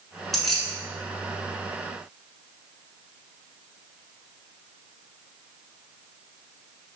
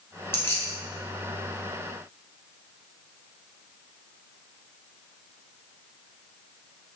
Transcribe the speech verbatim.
(no speech)